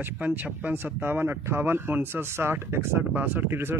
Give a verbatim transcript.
पचपन छप्पन सत्तावन अट्ठावन उनसठ साठ इकसठ बासठ तिरसठ